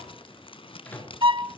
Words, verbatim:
(no speech)